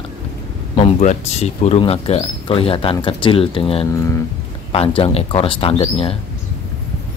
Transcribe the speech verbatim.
membuat si burung agak kelihatan kecil dengan panjang ekor standarnya.